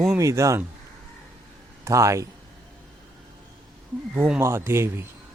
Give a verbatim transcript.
பூமிதான் தாய் பூமாதேவி.